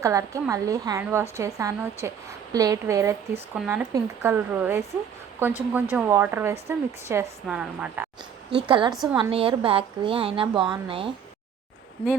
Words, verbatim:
కలర్కి మళ్ళీ hand wash చేశాను. ప్లేట్ వేరే తీసుకున్నాను. పింక్ కలర్ వేసి కొంచెం కొంచెం వాటర్ వేస్తూ మిక్స్ చేస్తున్నాను అనమాట. ఈ కలర్స్ వన్ ఇయర్ బ్యాక్వి అయినా బాగున్నాయి.